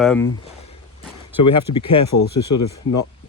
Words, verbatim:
Um, so we have to be careful to sort of not